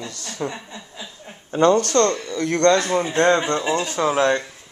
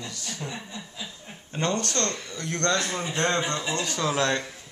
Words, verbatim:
And also, you guys weren't there, but also like